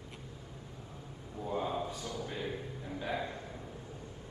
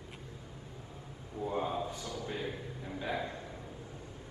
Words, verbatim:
Wow, so big. And back.